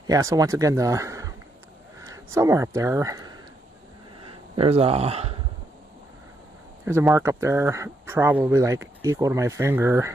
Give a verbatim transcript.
yeah, so once again, the somewhere up there, there's a there's a mark up there, probably like equal to my finger.